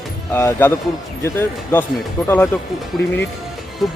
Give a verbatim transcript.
যাদবপুর যেতে দশ minute, total হয়তো কুড়ি মিনিট